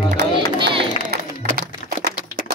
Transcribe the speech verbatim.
Amen.